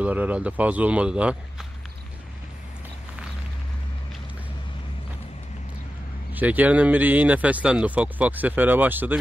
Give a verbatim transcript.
Herhalde fazla olmadı daha. Şekerinin biri iyi nefeslendi. Ufak ufak sefere başladı.